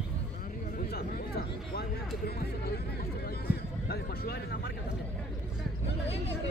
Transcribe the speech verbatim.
Gonzalo, Gonzalo, vai, vai, que masuk lagi, masuk lagi. Dale, Pashuari en la marca también.